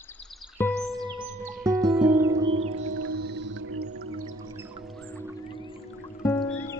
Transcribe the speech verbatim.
(no speech)